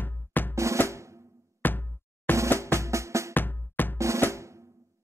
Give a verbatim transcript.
(no speech)